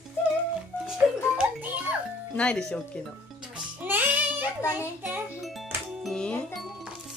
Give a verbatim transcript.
ないでしょ、大きいの。ねえ、やったね。に